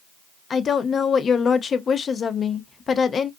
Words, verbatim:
I don't know what your lordship wishes of me, but at any